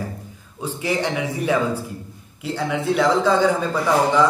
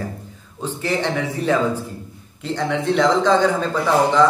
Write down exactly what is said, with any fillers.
उसके energy levels की कि एनर्जी लेवल का अगर हमें पता होगा